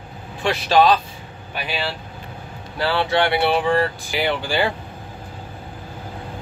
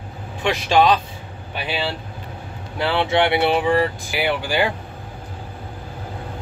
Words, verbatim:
pushed off by hand. Now driving over to over there.